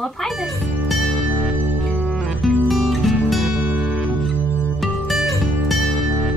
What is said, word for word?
I'll apply this.